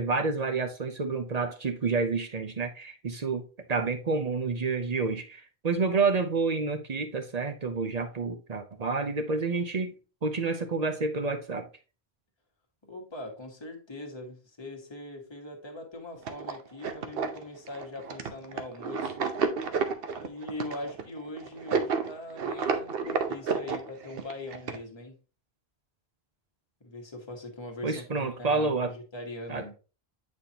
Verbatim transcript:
várias variações sobre um prato típico já existente, né? Isso está bem comum nos dias de hoje. Pois, meu brother, eu vou indo aqui, tá certo? Eu vou já pro trabalho e depois a gente continua essa conversa aí pelo WhatsApp. Opa, com certeza. Você você fez até bater uma fome aqui. Também vou começar já a pensar no meu almoço. E eu acho que hoje, hoje tá bem isso aí pra ter um baião mesmo, hein? Vou ver se eu faço aqui uma Pois versão com pronto, carne falou. A- a- vegetariana.